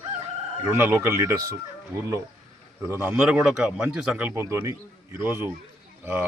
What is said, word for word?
ఇక్కడున్న local leaders ఊర్లో అందరూ కూడా ఒక మంచి సంకల్పంతో ఈరోజు